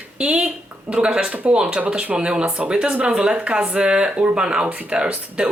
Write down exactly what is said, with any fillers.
I druga rzecz to połączę, bo też mam ją na sobie. To jest bransoletka z Urban Outfitters. The